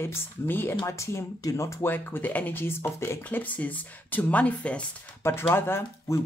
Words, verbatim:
Me and my team do not work with the energies of the eclipses to manifest, but rather we